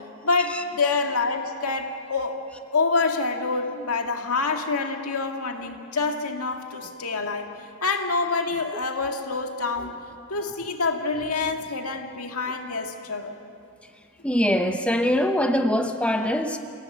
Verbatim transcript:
but their lives get o- overshadowed by the harsh reality of earning just enough to stay alive. And nobody ever slows down to see the brilliance hidden behind their struggle. Yes, and you know what the worst part is?